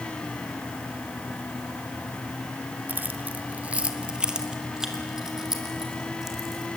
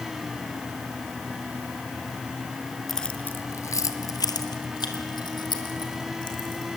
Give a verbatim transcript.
(no speech)